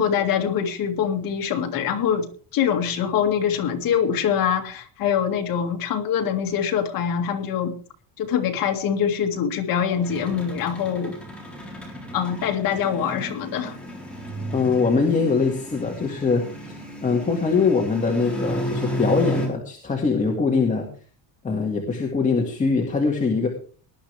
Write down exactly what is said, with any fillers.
大家就会去蹦迪什么的，然后这种时候那个什么街舞社啊，还有那种唱歌的那些社团啊，他们就就特别开心，就去组织表演节目，然后嗯带着大家玩什么的。嗯，我们也有类似的，就是嗯通常因为我们的那个就是表演的，它是有一个固定的，呃也不是固定的区域，它就是一个